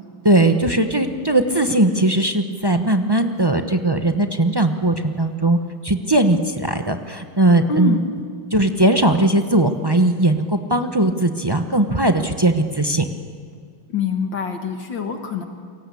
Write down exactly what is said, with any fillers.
对，就是这这个自信其实是在慢慢的这个人的成长过程当中去建立起来的。那嗯，嗯。就是减少这些自我怀疑，也能够帮助自己啊，更快的去建立自信。明白，的确，我可能